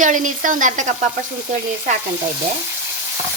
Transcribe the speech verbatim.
ಹುಣಸೆ ನೀರು ಸಹ ಒಂದು ಅರ್ಧ ಕಪ್ ಅಪ್ಪಷ್ಟು ಹುಣಸೆ ನೀರು ಸಾಕಂತ ಇದ್ದೆ.